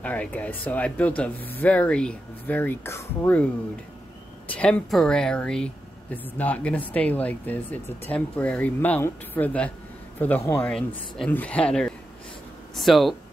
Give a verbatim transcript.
Alright guys, so I built a very, very crude, temporary, this is not gonna stay like this, it's a temporary mount for the, for the horns and battery. So,